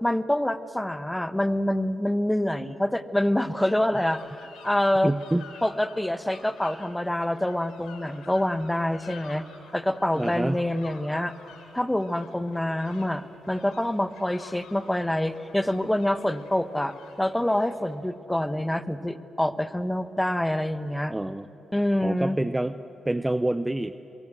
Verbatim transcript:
มันต้องรักษาอะมันมันมันเหนื่อย เขาจะ มันแบบ เขาเรียกว่าอะไรอะ เอ่อ ปกติอะใช้กระเป๋าธรรมดา เราจะวางตรงไหนก็วางได้ ใช่ไหม แต่กระเป๋าอแบะฮรนด์เนะ ม อย่างเงี้ย ถ้าเผื่อวางตรงน้ำอะ มันก็ต้องเอามาคอยเช็ก มาคอยอะไร อย่างสมมุติวันเนี้ยฝนตกอะ เราต้องรอให้ฝนหยุดก่อนเลยนะ ถึงจะออกไปข้างนอกได้ อะไรอย่างเงี้ย อ๋อ อืม อ๋อ ก็เป็นกัง เป็นกังวลไปอีก